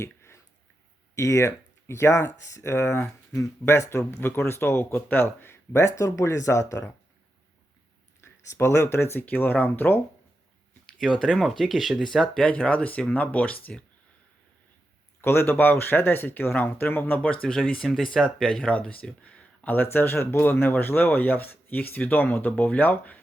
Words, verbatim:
І я е, без, використовував котел без турболізатора, спалив тридцять кілограм дров і отримав тільки шістдесят п'ять градусів на бочці. Коли додав ще десять кілограм, отримав на бочці вже вісімдесят п'ять градусів. Але це вже було неважливо, я їх свідомо додавав,